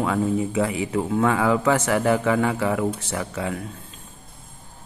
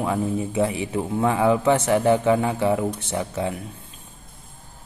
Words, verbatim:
anu nyegah itu ma alpa sadakana karuksakan.